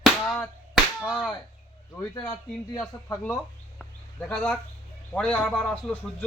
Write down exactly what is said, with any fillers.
সাত ছয়, রোহিতের আর তিনটি আসর থাকলো, দেখা যাক। পরে আবার আসলো সূর্য।